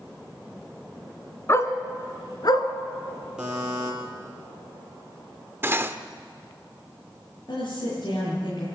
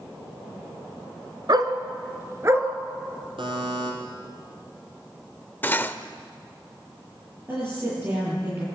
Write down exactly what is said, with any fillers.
Let us sit down and think